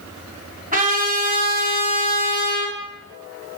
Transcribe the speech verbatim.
(no speech)